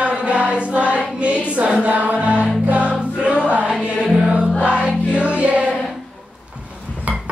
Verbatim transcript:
Guys like me, sundown when I come through, I need a girl like you, yeah.